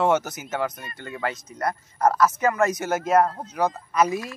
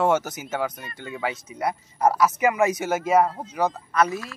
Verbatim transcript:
হয়তো চিন্তা পারছেন একটু লাগে বাইশ টিলা। আর আজকে আমরা আইছি লাগিয়া হযরত আলী